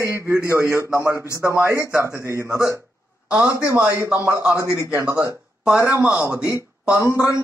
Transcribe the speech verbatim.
ഈ വീഡിയോയിൽ നമ്മൾ വിശദമായി ചർച്ച ചെയ്യുന്നത്. ആദ്യമായി നമ്മൾ അറിഞ്ഞിരിക്കേണ്ടത് പരമാവധി പന്ത്രണ്ട്